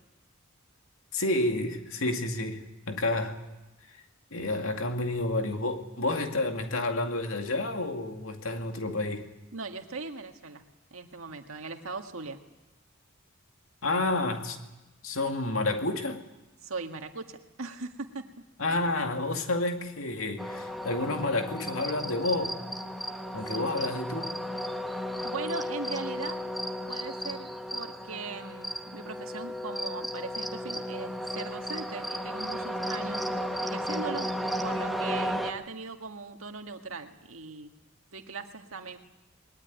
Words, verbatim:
Sí, sí, sí, sí. Acá, eh, acá han venido varios. ¿Vos, vos está- me estás hablando desde allá o, o estás en otro país? No, yo estoy en Venezuela en este momento, en el estado Zulia. Ah, ¿son maracuchas? Soy maracucha. Ah, vos sabés que algunos maracuchos hablan de vos, aunque vos hablas de tú. Bueno, en realidad puede ser porque mm, mi profesión, como aparece en el perfil, es ser docente y tengo muchos años ejerciéndolo, por lo que ya he tenido como un tono neutral y doy clases también